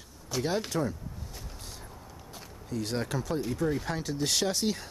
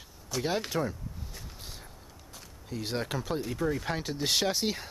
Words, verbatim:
We gave it to him. He's uh, completely repainted this chassis,